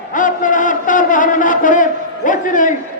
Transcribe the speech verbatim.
আপনারা তার বাহানা না করে বলছি নেই